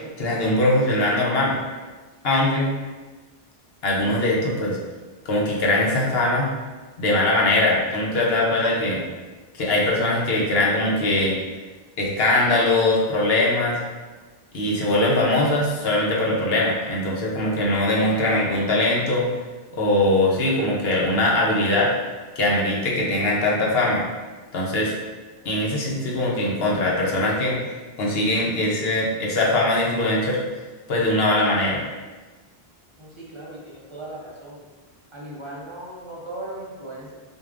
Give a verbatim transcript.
Creando un cuerpo funcional normal. Aunque algunos de estos, pues, como que crean esa fama de mala manera. Uno te da cuenta de que, que hay personas que crean como que escándalos, problemas, y se vuelven famosas solamente por el problema. Entonces, como que no demuestran algún talento o sí, como que alguna habilidad que amerite que tengan tanta fama. Entonces, en ese sentido, como que en contra de personas que consiguen ese, esa fama de influencer, pues de una mala manera. Sí, claro, y tienes toda la razón. Al igual no, no todos los influencers